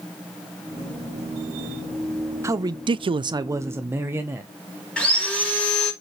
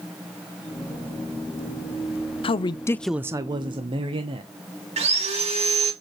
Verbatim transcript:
How ridiculous I was as a marionette.